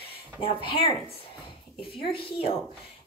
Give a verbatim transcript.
Now, parents, if your heel